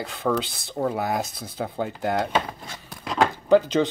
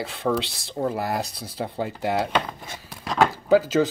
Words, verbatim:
firsts or lasts and stuff like that. But Joseph